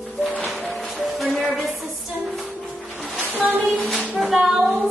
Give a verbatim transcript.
For nervous system, tummy, for bowels.